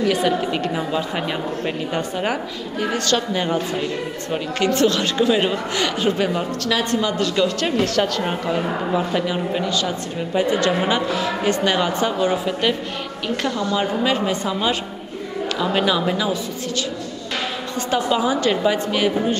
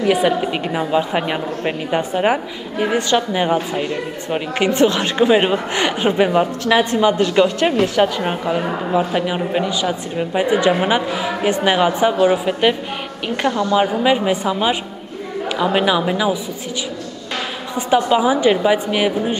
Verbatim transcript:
Ես էլ պիտի գնամ Վարդանյան Ռուբենի դասարան եւ ես շատ նեղացա իրենից, որ ինքը ինձ ուղարկում էր Ռուբեն Վարդան։ Չնայած հիմա դժգոհ չեմ, ես շատ շնորհակալ եմ Վարդանյան Ռուբենին շատ սիրում եմ, բայց այդ ժամանակ ես նեղացա, որովհետեւ ինքը համարվում էր մեզ համար ամենա-ամենա ուսուցիչ։ Խստապահանջ էր, բայց միևնույն